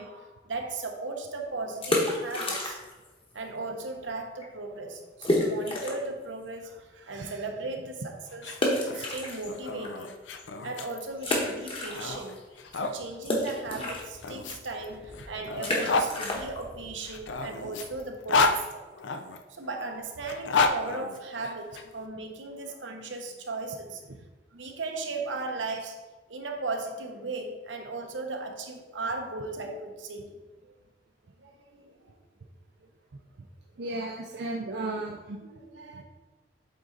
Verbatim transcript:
that supports the positive habits and also track the progress. So monitor the progress and celebrate the success to stay motivated. And also we should be patient. So changing the habits takes time and efforts to be a patient and also the persistent. So by understanding the power of habits or making these conscious choices, we can shape our lives in a positive way and also to achieve our goals, I could say. Yes, and um,